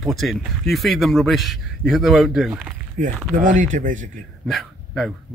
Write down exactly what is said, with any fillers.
put in. If you feed them rubbish, you, they won't do. Yeah, they uh, won't eat it basically. No, no.